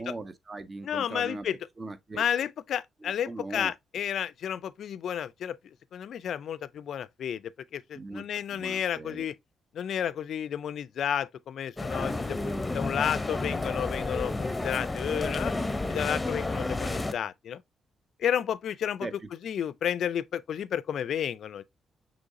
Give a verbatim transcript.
Da sai, di no, ma incontrare una ripeto, persona che ma all'epoca non all'epoca conosci. era c'era un po' più di buona c'era più secondo me c'era molta più buona fede, perché se non Molta è più non buona era fede. così non era così demonizzato come adesso, no, da da un lato vengono vengono considerati e dall'altro vengono demonizzati, no, era un po' più c'era un po' È più più così, u prenderli per così per come vengono.